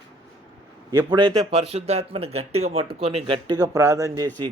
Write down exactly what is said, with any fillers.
ఎప్పుడైతే పరిశుద్ధాత్మని గట్టిగా పట్టుకొని గట్టిగా ప్రార్థన చేసి